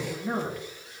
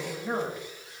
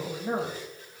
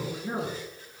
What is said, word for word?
or nerve.